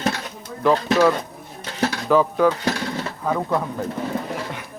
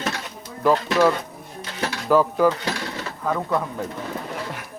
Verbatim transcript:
Doctor doctor Faruk Ahmed.